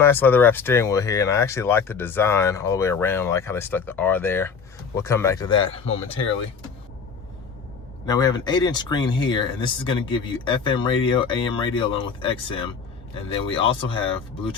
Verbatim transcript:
Nice leather wrap steering wheel here, and I actually like the design all the way around. I like how they stuck the R there. We'll come back to that momentarily. Now we have an eight inch screen here, and this is gonna give you F M radio, A M radio, along with X M. And then we also have Bluetooth